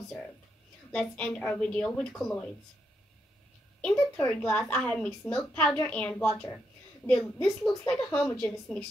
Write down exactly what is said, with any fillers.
observed. Let's end our video with colloids. In the third glass, I have mixed milk powder and water. This looks like a homogeneous mixture.